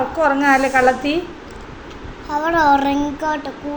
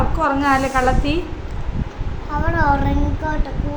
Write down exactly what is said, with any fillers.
ഉറങ്ങാല്ലേ കള്ളത്തി അവിടെ ഉറങ്ങിക്കോട്ടെ.